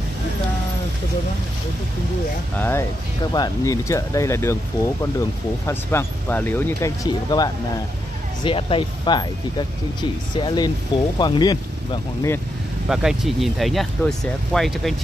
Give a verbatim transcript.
Đấy, các bạn nhìn thấy chưa? Đây là đường phố, con đường phố Phan Xipang. Và nếu như các anh chị và các bạn là rẽ tay phải thì các anh chị sẽ lên phố Hoàng Niên và Hoàng Niên. Và các anh chị nhìn thấy nhá, tôi sẽ quay cho các anh chị